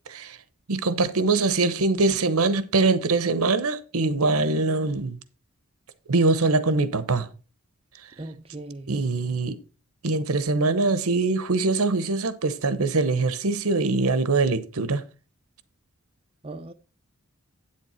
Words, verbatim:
y compartimos así el fin de semana, pero entre semana igual um, vivo sola con mi papá. Ok. Y, y entre semana así juiciosa, juiciosa, pues tal vez el ejercicio y algo de lectura. Oh,